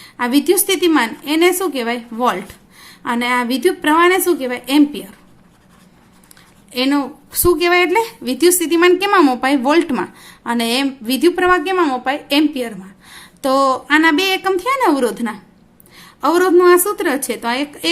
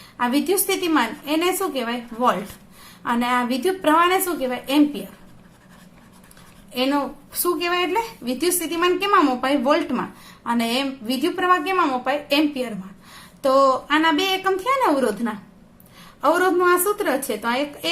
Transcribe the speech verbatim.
આ વિદ્યુત સ્થિતિમાન એને શું કહેવાય? વોલ્ટ. અને આ વિદ્યુત પ્રવાહને શું કહેવાય? એમ્પિયર. એનો શું કહેવાય? એટલે વિદ્યુત સ્થિતિમાન કેમાં મપાય? વોલ્ટમાં. અને એમ વિદ્યુત પ્રવાહ કેમાં મપાય? એમ્પિયરમાં. તો આના બે એકમ થયા ને અવરોધના. અવરોધનું આ સૂત્ર છે તો આ એક